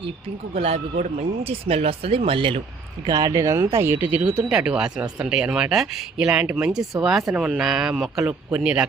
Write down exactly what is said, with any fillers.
ఈ పింక్ గులాబీ కూడా మంచి స్మెల్ వస్తుంది. మల్లెలు గార్డెన్ అంతా ఎటు తిరుగుతుంటే అటు వాసన వస్తుంటాయి అన్నమాట. ఇలాంటి మంచి సువాసన ఉన్న మొక్కలు కొన్ని రకాలు